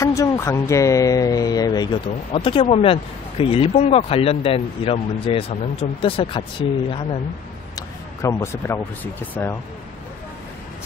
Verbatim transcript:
한중 관계의 외교도 어떻게 보면 그 일본과 관련된 이런 문제에서는 좀 뜻을 같이 하는 그런 모습이라고 볼 수 있겠어요.